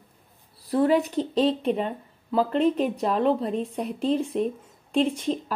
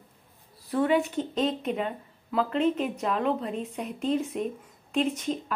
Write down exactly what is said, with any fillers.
सूरज की एक किरण मकड़ी के जालों भरी सहतीर से तिरछी